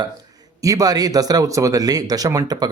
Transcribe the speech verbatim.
ಈ ಬಾರಿ ದಸರಾ ಉತ್ಸವದಲ್ಲಿ ದಶಮಂಟಪ